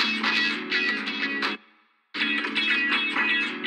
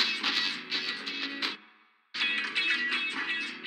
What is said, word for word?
(no speech)